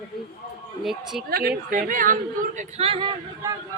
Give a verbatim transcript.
लीची के पेड़